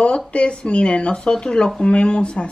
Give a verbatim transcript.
Miren, nosotros lo comemos así.